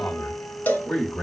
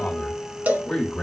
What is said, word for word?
Father, where are you,